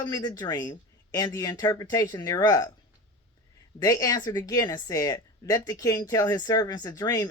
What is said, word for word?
me the dream and the interpretation thereof. They answered again and said, let the king tell his servants a dream